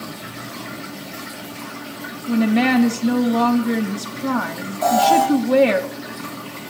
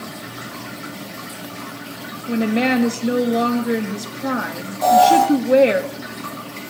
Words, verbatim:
When a man is no longer in his prime, he should beware